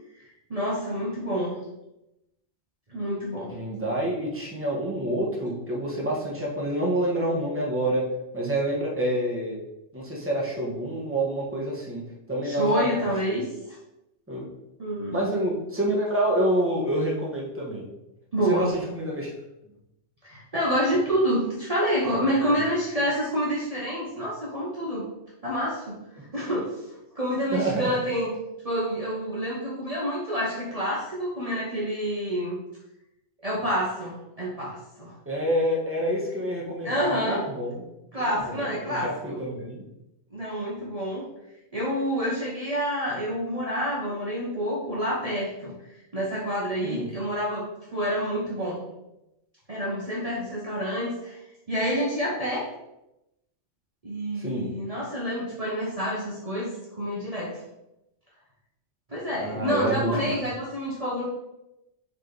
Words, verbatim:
Nossa, muito bom, muito bom. Gendai, e tinha um outro que eu gostei bastante japonês, não vou lembrar o nome agora, mas é, lembra, é, não sei se era Shogun ou alguma coisa assim, também Shoyu, nacional. talvez. Hum, Mas eu- se eu me lembrar, eu, eu recomendo também. Você gosta boa. de comida mexicana? Não, eu gosto de tudo. Te falei, co- me- comida mexicana, essas comidas diferentes, nossa, eu como tudo. Amasso. Comida mexicana tem. Tipo, eu, eu lembro que eu comia muito, acho que é clássico, comendo aquele. É o passo. É passo. É, era esse que eu ia recomendar. Aham, Muito bom, muito clássico. Não, bom. é Eu já fui clássico. também. Não, muito bom. Eu, eu cheguei a. Eu morava, morei um pouco lá perto, nessa quadra aí. Hum, Eu morava, tipo, era muito bom. Era sempre perto dos restaurantes. E aí a gente ia a pé. sim. E, nossa, eu lembro, tipo, aniversário, essas coisas, comia direto. Pois é. Ah, Não, é bom japonês, aí demais. você me indicou algum